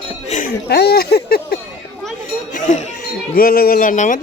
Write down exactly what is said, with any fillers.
गोलो गोलो अन्डामा